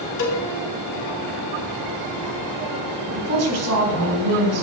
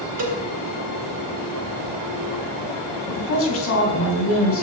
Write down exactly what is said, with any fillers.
Professor Sodma knows